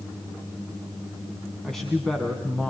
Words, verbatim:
I should do better. Mom.